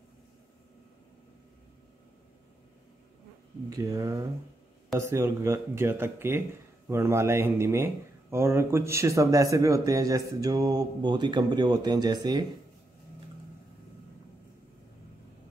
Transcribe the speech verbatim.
ज्ञ से और ज्ञ तक के वर्णमालाएं हिंदी में। और कुछ शब्द ऐसे भी होते हैं जैसे जो बहुत ही कम प्रयोग होते हैं, जैसे